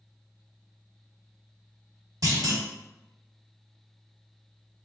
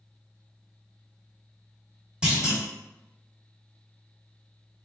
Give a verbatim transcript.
(no speech)